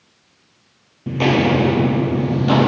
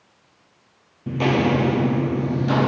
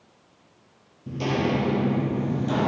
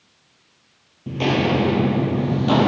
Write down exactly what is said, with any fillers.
(no speech)